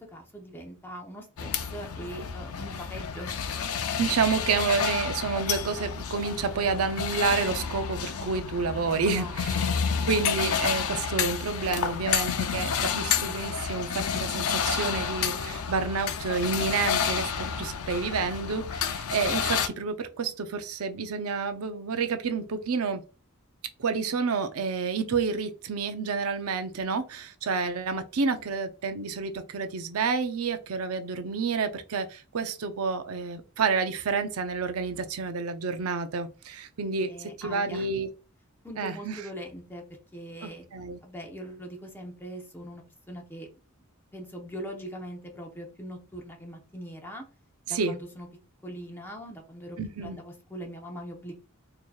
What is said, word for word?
questo caso diventa uno stress e uh, mi fa peggio. Diciamo che sono due cose che comincia poi ad annullare lo scopo per cui tu lavori. No. Quindi eh, questo è un problema ovviamente che capisco benissimo, infatti la sensazione di burnout imminente che tu stai vivendo e infatti proprio per questo forse bisogna, vorrei capire un pochino quali sono eh, i tuoi ritmi generalmente, no? Cioè la mattina a che ora te- di solito a che ora ti svegli, a che ora vai a dormire, perché questo può eh, fare la differenza nell'organizzazione della giornata. Quindi se Eh, ti va aia, di... punto Eh, molto dolente perché, ok. vabbè, io lo dico sempre, sono una persona che penso biologicamente proprio è più notturna che mattiniera, da Sì. quando sono piccolina, da quando ero piccola Mhm. andavo a scuola e mia mamma mi obbligava